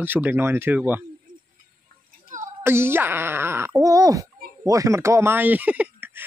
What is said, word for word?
ชุบเด็กน้อยนี่ถือกว่าอ้ยาโอ้โอ้ยมันเกาะไม้